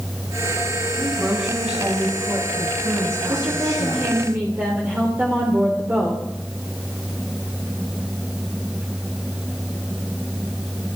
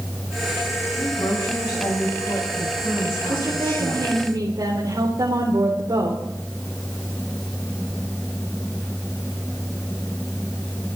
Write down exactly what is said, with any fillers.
Mister Benson came to meet them and helped them on board the boat.